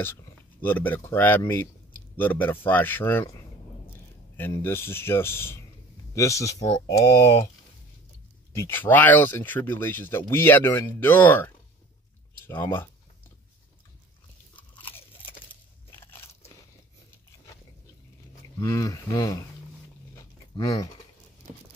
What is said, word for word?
A little bit of crab meat, a little bit of fried shrimp. And this is just, this is for all the trials and tribulations that we had to endure. So I'm a mm-hmm. Mm.